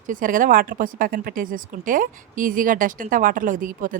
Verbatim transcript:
చూసారు కదా, వాటర్ పోసి పక్కన పెట్టేసేసుకుంటే ఈజీగా డస్ట్ అంతా వాటర్లోకి దిగిపోతుంది.